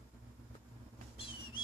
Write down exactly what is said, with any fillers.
(no speech)